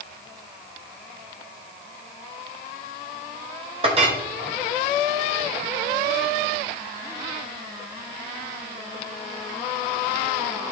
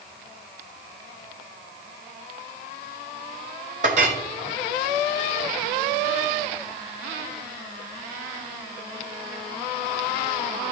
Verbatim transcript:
(no speech)